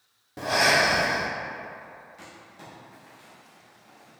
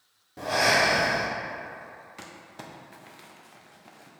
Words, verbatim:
(no speech)